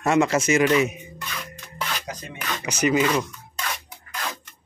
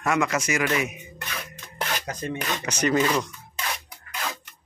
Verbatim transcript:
Ah, makasiro day. Casimiro. Casimiro.